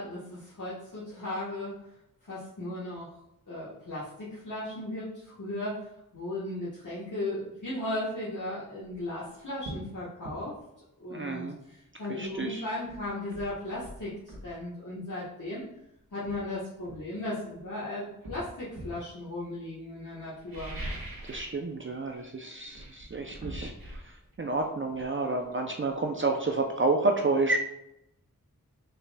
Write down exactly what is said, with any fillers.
dass es heutzutage fast nur noch äh, Plastikflaschen gibt. Früher wurden Getränke viel häufiger in Glasflaschen verkauft und mhm, dann irgendwann kam dieser Plastiktrend und seitdem hat man das Problem, dass überall Plastikflaschen rumliegen in der Natur. Das stimmt, ja, das ist, das ist echt nicht in Ordnung, ja. Oder manchmal kommt es auch zur Verbrauchertäuschung.